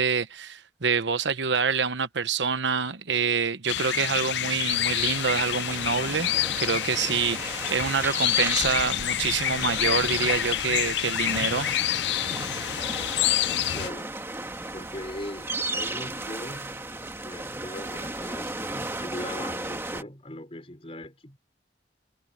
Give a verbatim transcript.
de, de vos ayudarle a una persona, eh, yo creo que es algo muy, muy lindo, es algo muy noble. Creo que sí, es una recompensa muchísimo mayor, diría yo, que, que el dinero. Claro, porque es algo bueno que las personas ayudan a, eso, a lo que es instalar equipo.